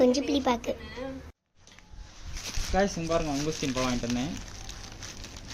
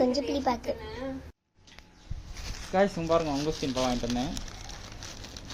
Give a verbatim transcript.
கொஞ்சம் பிளி பாக்கு காய்ஸ் பாருங்க மங்கோஸ்டின் பழம் வாங்கிட்டு வந்தேன்.